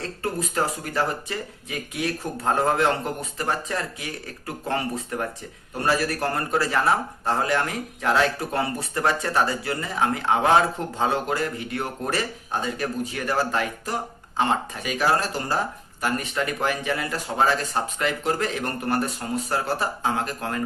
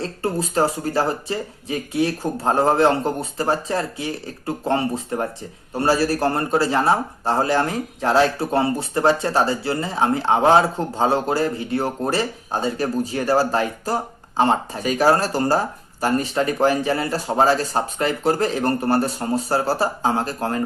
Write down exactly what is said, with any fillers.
একটু বুঝতে অসুবিধা হচ্ছে যে কে খুব ভালোভাবে অঙ্ক বুঝতে পারছে আর কে একটু কম বুঝতে পারছে। তোমরা যদি কমেন্ট করে জানাও তাহলে আমি যারা একটু কম বুঝতে পারছে তাদের জন্য আমি আবার খুব ভালো করে ভিডিও করে তাদেরকে বুঝিয়ে দেওয়ার দায়িত্ব আমার থাকে। সেই কারণে তোমরা তানভীর স্টাডি পয়েন্ট চ্যানেলটা সবার আগে সাবস্ক্রাইব করবে এবং তোমাদের সমস্যার কথা আমাকে কমেন্ট